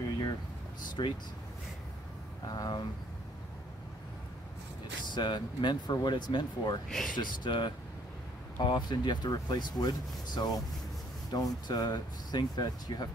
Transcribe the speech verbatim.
You're straight. Um, it's uh, meant for what it's meant for. It's just uh, how often do you have to replace wood? So don't uh, think that you have